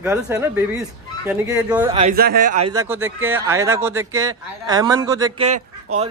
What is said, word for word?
girls है ना, babies, यानी कि जो आयजा है, आयजा को देख के, आयरा को देख के, अहमन को देख के, और